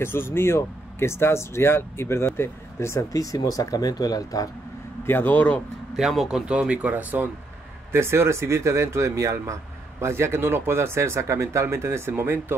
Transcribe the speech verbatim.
Jesús mío, que estás real y verdaderamente del Santísimo Sacramento del altar. Te adoro, te amo con todo mi corazón. Deseo recibirte dentro de mi alma, mas ya que no lo puedo hacer sacramentalmente en este momento,